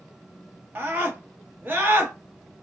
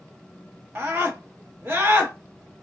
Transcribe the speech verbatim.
Ah! Ah!